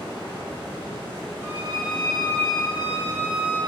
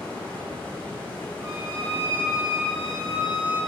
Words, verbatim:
(no speech)